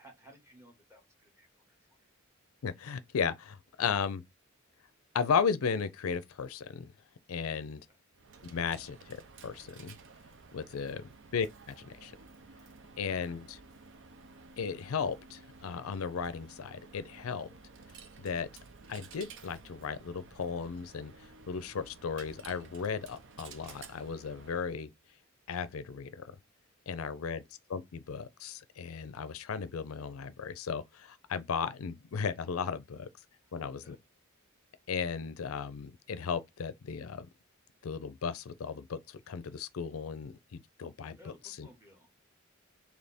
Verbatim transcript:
How how did you know that that was gonna be a career for you? Yeah. Um, I've always been a creative person and Okay. imaginative person with a big imagination. And it helped uh, on the writing side. It helped that I did like to write little poems and little short stories. I read a, a lot. I was a very avid reader and I read so many books and I was trying to build my own library. So I bought and read a lot of books when I was Okay. and um, it helped that the uh, the little bus with all the books would come to the school and you'd go buy The books and bookmobile.